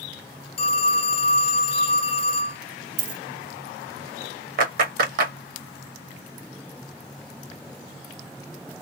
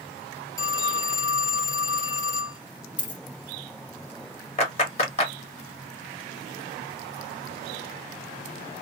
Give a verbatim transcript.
(no speech)